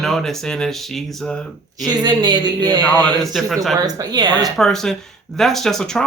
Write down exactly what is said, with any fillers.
know they're saying that she's a she's an idiot, yeah, and all of this different type of yeah. this person. That's just a trauma.